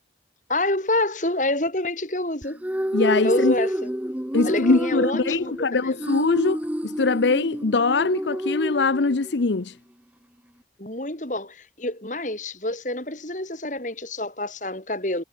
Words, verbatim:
Ah, eu faço. É exatamente o que eu uso. E aí Eu você uso essa. Alecrim é mistura bem com ótimo o pro cabelo cabelo. sujo, mistura bem, dorme com aquilo e lava no dia seguinte. Muito bom. E mas você não precisa necessariamente só passar no cabelo.